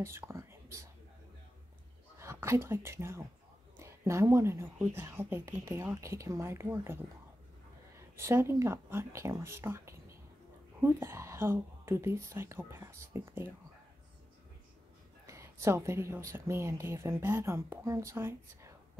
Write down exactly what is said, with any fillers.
crimes. I'd like to know. And I want to know who the hell they think they are kicking my door to the wall. Setting up bot cameras stalking me. Who the hell do these psychopaths think they are? Sell videos of me and Dave in bed on porn sites